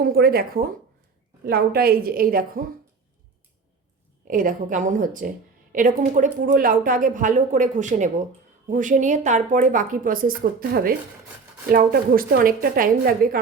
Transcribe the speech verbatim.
এরকম করে দেখো লাউটা, এই যে এই দেখো এই দেখো কেমন হচ্ছে। এরকম করে পুরো লাউটা আগে ভালো করে ঘষে নেব, ঘষে নিয়ে তারপরে বাকি প্রসেস করতে হবে। লাউটা ঘষতে অনেকটা টাইম লাগবে।